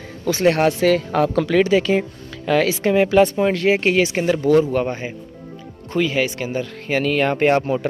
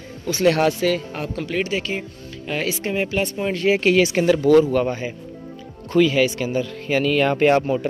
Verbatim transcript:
उस लिहाज से आप कंप्लीट देखें। इसके में प्लस पॉइंट ये है कि ये इसके अंदर बोर हुआ हुआ है, खुई है इसके अंदर, यानी यहाँ पे आप मोटर